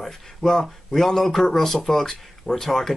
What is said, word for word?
Well, we all know Kurt Russell, folks. We're talking